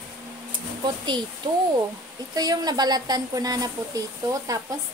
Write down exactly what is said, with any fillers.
potato. Ito yung nabalatan ko na na potato. Tapos,